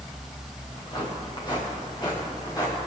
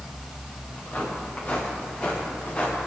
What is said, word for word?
(no speech)